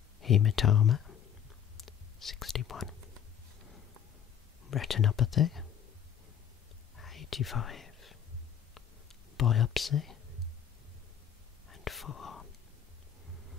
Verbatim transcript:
hematoma, sixty-one, retinopathy, eighty-five, biopsy, and four.